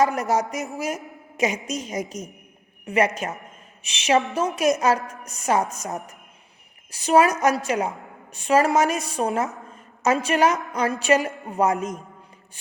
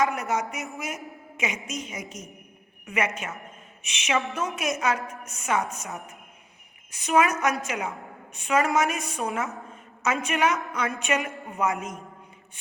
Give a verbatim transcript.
लगाते हुए कहती है कि व्याख्या शब्दों के अर्थ साथ साथ। स्वर्ण अंचला, स्वर्ण माने सोना, अंचला आंचल वाली।